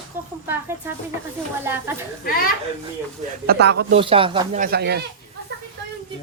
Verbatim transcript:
Ko kung bakit, sabi na kasi wala ka. Natakot daw siya, sabi niya sa akin.